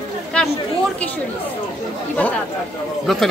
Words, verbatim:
Carne de porco e chouriço. E batata. Batata.